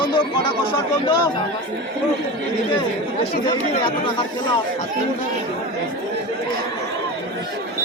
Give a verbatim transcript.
বন্ধু কটা কষার বন্ধু বেশি দেখবি এত টাকার খেলা